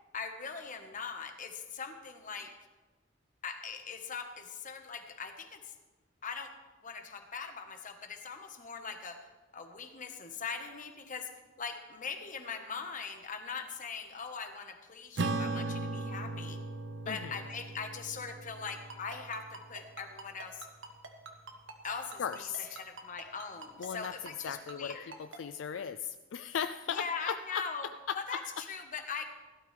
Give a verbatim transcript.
I really am not. It's something like I, it's up. It's sort of like I think it's. I don't want to talk bad about myself, but it's almost more like a a weakness inside of me because, like, maybe in my mind, I'm not saying, "Oh, I want to please you. I want you to be happy," but I Mm-hmm. make. I just sort of feel like I have to put everyone else else's needs First. ahead of my own. Well, and So, that's which is exactly what a weird. people pleaser is. Yeah, I know. Well, that's true, but I